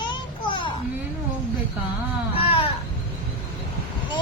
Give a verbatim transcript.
ನೀನು ಹೋಗ್ಬೇಕಾ?